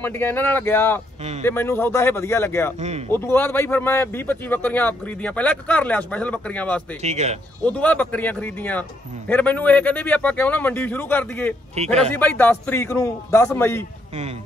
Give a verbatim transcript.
ਮੰਡੀਆਂ ਇਹਨਾਂ ਨਾਲ ਗਿਆ ਤੇ ਮੈਨੂੰ ਸੌਦਾ ਇਹ ਵਧੀਆ ਲੱਗਿਆ। ਉਦੋਂ ਬਾਅਦ ਬਾਈ ਫਿਰ ਮੈਂ ਵੀਹ ਪੱਚੀ ਬੱਕਰੀਆਂ ਆਪ ਖਰੀਦੀਆਂ। ਪਹਿਲਾਂ ਇੱਕ ਘਰ ਲਿਆ ਸਪੈਸ਼ਲ ਬੱਕਰੀਆਂ ਵਾਸਤੇ, ਠੀਕ ਹੈ। ਉਦੋਂ ਬਾਅਦ ਬੱਕਰੀਆਂ ਖਰੀਦੀਆਂ। ਫਿਰ ਮੈਨੂੰ ਇਹ ਕਹਿੰਦੇ ਵੀ ਆਪਾਂ ਕਿਉਂ ਨਾ ਮੰਡੀ ਸ਼ੁਰੂ ਕਰ ਦਈਏ। ਫਿਰ ਅਸੀਂ ਬਾਈ ਦਸ ਤਰੀਕ ਨੂੰ ਦਸ ਮਈ